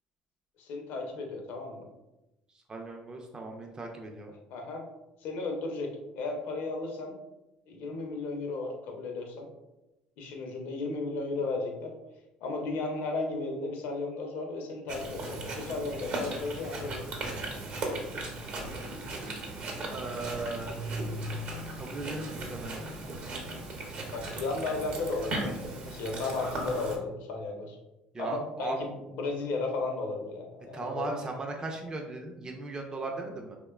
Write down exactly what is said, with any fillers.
Seni takip ediyor, tamam mı? Salyangoz tamam beni takip ediyor. Aha. Seni öldürecek. Eğer parayı alırsan yirmi milyon euro var, kabul ediyorsan. İşin ucunda yirmi milyon euro verecekler. Ama dünyanın herhangi bir yerinde bir salyangoz var ve seni takip ediyor. Bu salyangozdan öldüreceğin şey ne? Ee, kabul ederim muhtemelen. Bak, canlı evlerde de olabilir. Siyasal vaktinde de olabilir bu salyangoz. Ya Ama a- belki Brezilya'da falan da olabilir yani. e, Yani tamam abi sen bana kaç milyon dedin? yirmi milyon dolar demedin mi?